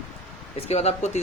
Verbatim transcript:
इसके बाद आपको